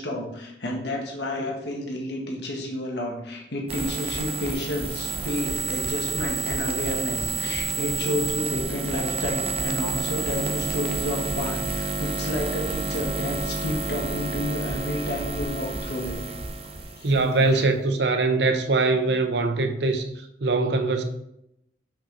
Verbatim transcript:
stop. And that's why I feel Delhi teaches you a lot. It teaches you patience, speed, adjustment, and awareness. It shows you different lifestyle and also tell you stories of past. It's like a teacher that's keep talking to you every time you walk through it. Yeah, well said, Tushar, and that's why we wanted this long conversation